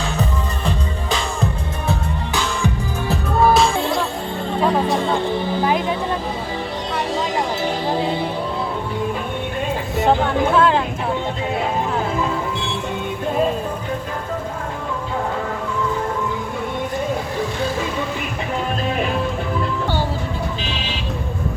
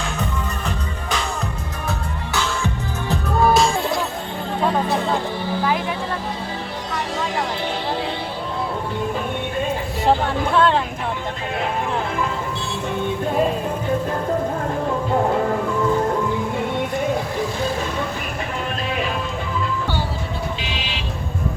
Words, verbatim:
সব আন্ধার আন্ধার দেখা যায়,